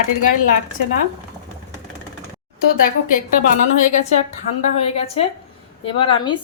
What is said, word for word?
মাটির গায়ে লাগছে না। তো দেখো কেকটা বানানো হয়ে গেছে আর ঠান্ডা হয়ে গেছে। এবার আমি